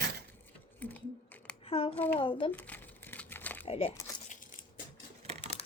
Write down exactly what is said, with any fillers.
Hal hal aldım. Öyle.